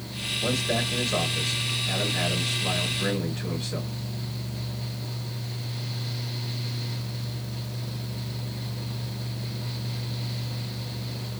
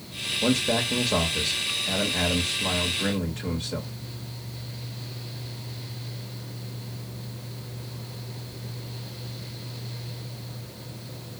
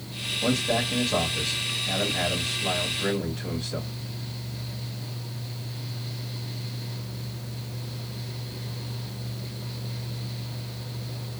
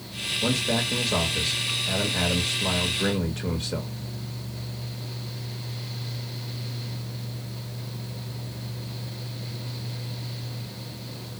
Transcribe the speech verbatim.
Once back in his office, Adam Adams smiled grimly to himself.